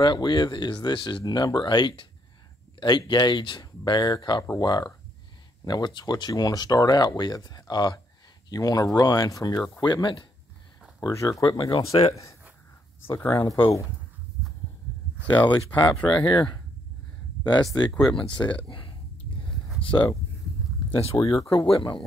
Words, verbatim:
Out with is this is number eight, eight gauge bare copper wire. Now what's what you want to start out with? Uh, you want to run from your equipment. Where's your equipment going to sit? Let's look around the pool. See all these pipes right here? That's the equipment set. So that's where your equipment